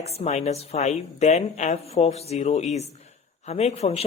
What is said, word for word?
x minus five, then f of zero is, हमें एक function